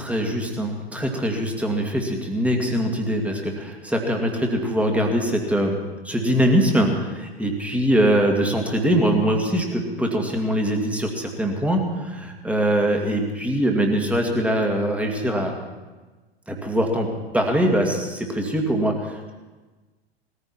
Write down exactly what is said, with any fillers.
Très juste, hein, très, très juste. En effet, c'est une excellente idée parce que ça permettrait de pouvoir garder cette, heu, ce dynamisme et puis, heu, de s'entraider. Moi moi aussi, je peux potentiellement les aider sur certains points, heu et puis, heu, mais ne serait-ce que là, heu, réussir à à pouvoir t'en parler, bah, c'est précieux pour moi.